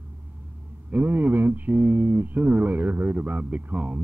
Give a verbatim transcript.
In any event, she sooner or later heard about Becalmed.